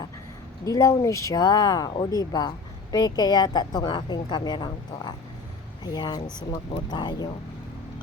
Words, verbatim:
Dilaw na siya. O, diba? Peke yata tong aking kamerang to, ah. Ayan, sumakbo tayo.